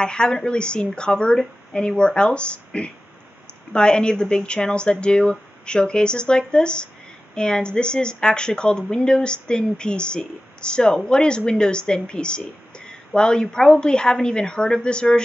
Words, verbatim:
I haven't really seen covered anywhere else by any of the big channels that do showcases like this. And this is actually called Windows Thin P C. So, what is Windows Thin P C? Well, you probably haven't even heard of this version